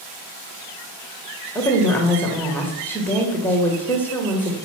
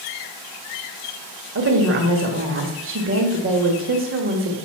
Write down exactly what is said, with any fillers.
Opening her arms at last, she begged that they would kiss her once again.